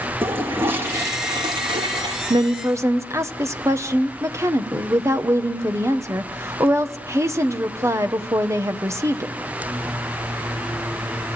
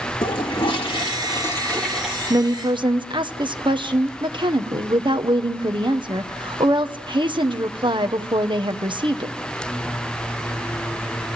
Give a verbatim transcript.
Many persons ask this question mechanically without waiting for the answer, or else hasten to reply before they have received it.